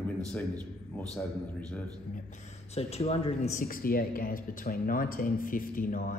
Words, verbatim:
Win the seniors more so than the reserves. Yeah. So two hundred sixty-eight games between nineteen fifty-nine